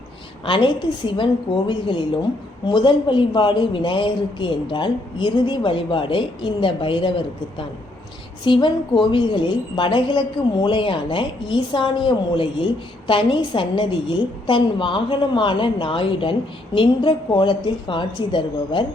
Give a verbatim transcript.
அனைத்து சிவன் கோவில்களிலும் முதல் வழிபாடு விநாயகருக்கு என்றால் இறுதி வழிபாடு இந்த பைரவருக்குத்தான். சிவன் கோவில்களில் வடகிழக்கு மூலையான ஈசானிய மூலையில் தனி சன்னதியில் தன் வாகனமான நாயுடன் நின்ற கோலத்தில் காட்சி தருபவர்